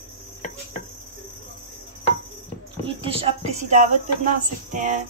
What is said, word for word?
ये डिश आप किसी दावत पे बना सकते हैं,